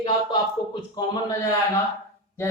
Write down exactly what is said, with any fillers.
तो आपको कुछ कॉमन नजर आएगा।